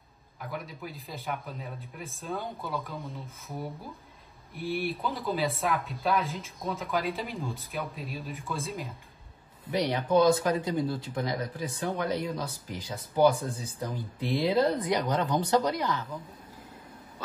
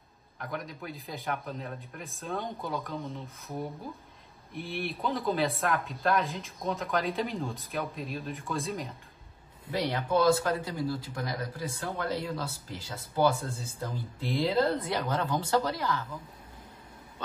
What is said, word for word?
Agora, depois de fechar a panela de pressão, colocamos no fogo e quando começar a apitar, a gente conta quarenta minutos, que é o período de cozimento. Bem, após quarenta minutos de panela de pressão, olha aí o nosso peixe. As poças estão inteiras e agora vamos saborear. Vamos...